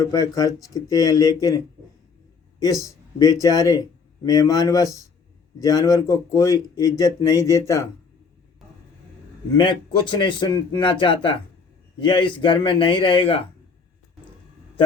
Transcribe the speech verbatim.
रुपए खर्च करते हैं, लेकिन इस बेचारे मेहमानवश जानवर को कोई इज्जत नहीं देता। मैं कुछ नहीं सुनना चाहता, यह इस घर में नहीं रहेगा।